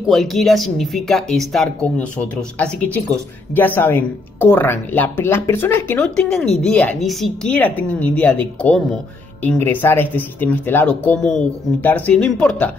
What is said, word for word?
Cualquiera significa estar con nosotros. Así que chicos, ya saben, corran. La, las personas que no tengan idea, ni siquiera tengan idea de cómo ingresar a este sistema estelar o cómo juntarse, no importa.